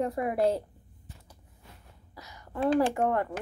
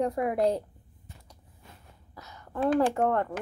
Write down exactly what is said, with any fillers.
Go for a date. Oh my god.